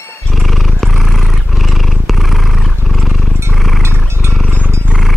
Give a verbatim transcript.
(no speech)